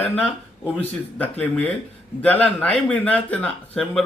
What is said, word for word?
त्यांना ओबीसी दाखले मिळेल. ज्याला नाही मिळणार त्यांना शंभर